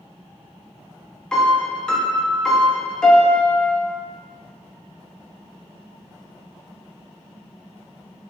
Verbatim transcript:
(no speech)